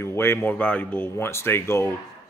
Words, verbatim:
way more valuable once they go